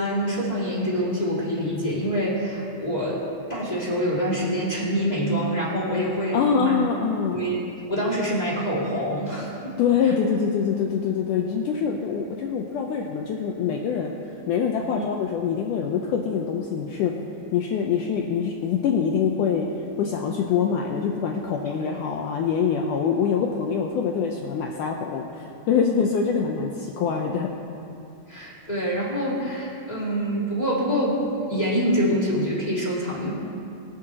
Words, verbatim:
嗯，说放眼影这个东西我可以理解，因为我大学时候有段时间沉迷美妆，然后我也会哦买哦哦。我当时是买口红。对对对对对对对对对对对，就就是我就是我不知道为什么，就是每个人每个人在化妆的时候，一定会有一个特定的东西，你是你是你是你是一定一定会会想要去多买的，就不管是口红也好啊，眼影也好，我我有个朋友特别特别喜欢买腮红，对对对，所以这个还蛮奇怪的。对，然后，嗯，不过不过眼影这个东西我觉得可以收藏。